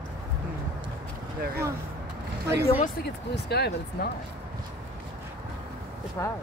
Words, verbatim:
Mm. There we go. Like, you almost think it's blue sky, but it's not. It's clouds.